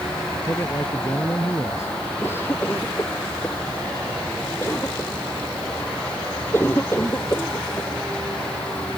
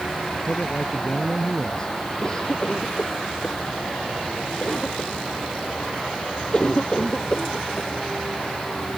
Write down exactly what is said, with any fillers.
Put it like you're down in here.